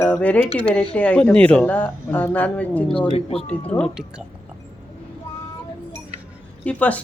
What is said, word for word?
Variety variety items ಎಲ್ಲ non veg ತಿನ್ನೋರಿಗೆ ಕೊಟ್ಟಿದ್ರು. ಈ ಫಸ್ಟ್